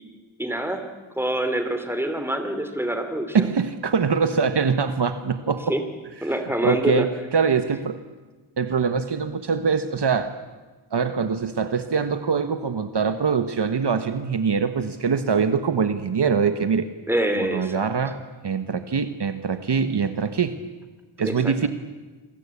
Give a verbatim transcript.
Y nada, con el rosario en la mano y desplegar la producción. Con un rosario en la mano. Sí, con la Ok, camándula. claro, y es que el, pro- el problema es que uno muchas veces, o sea, a ver, cuando se está testeando código para montar a producción y lo hace un ingeniero, pues es que lo está viendo como el ingeniero, de que mire, uno Es, agarra, entra aquí, entra aquí y entra aquí. Es muy exacto. difícil